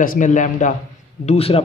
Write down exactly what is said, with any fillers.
plus में lambda दूसरा